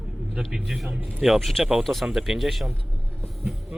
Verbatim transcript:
D pięćdziesiąt. Jo, przyczepa Autosan D pięćdziesiąt.